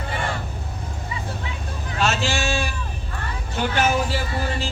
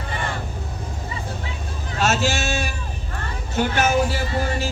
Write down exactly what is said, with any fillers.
આજે છોટાઉદેપુરની